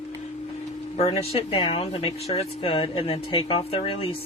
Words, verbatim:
Burnish it down to make sure it's good, and then take off the release